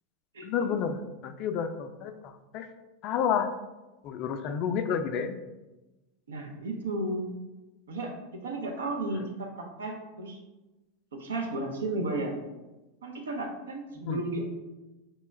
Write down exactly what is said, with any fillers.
Bener-bener. Nanti udah selesai praktek, salah. Wih, urusan duit lagi deh. Nah, itu. Maksudnya kita nih nggak tahu nih, kita praktek, terus sukses, berhasil nih bayar. Kan kita nggak, kan Hmm. sebelum dia